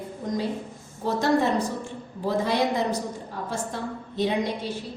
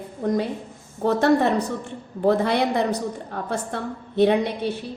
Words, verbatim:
उनमें गौतम धर्मसूत्र, बोधायन धर्मसूत्र, आपस्तंभ, हिरण्यकेशी,